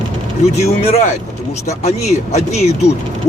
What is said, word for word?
Люди умирают, потому что они одни идут